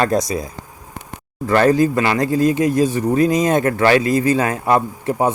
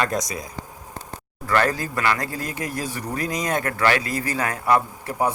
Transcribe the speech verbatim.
कैसे है। Dry leaf बनाने के लिए कि ये ज़रूरी नहीं है कि ड्राई लीफ ही लाएं, आपके पास